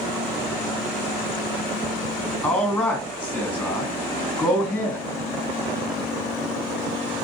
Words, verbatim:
All right, says I, go ahead.